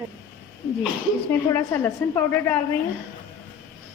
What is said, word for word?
जी इसमें थोड़ा सा लहसुन पाउडर डाल रही हूँ